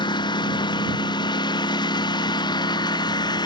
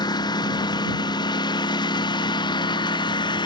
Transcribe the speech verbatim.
(no speech)